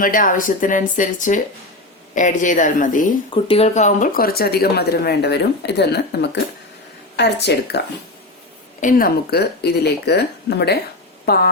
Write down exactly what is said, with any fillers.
നിങ്ങളുടെ ആവശ്യത്തിനനുസരിച്ച് ആഡ് ചെയ്താൽ മതി. കുട്ടികൾക്കാവുമ്പോൾ കുറച്ചധികം മധുരം വേണ്ടവരും. ഇതൊന്ന് നമുക്ക് അരച്ചെടുക്കാം. ഇനി നമുക്ക് ഇതിലേക്ക് നമ്മുടെ പാൽ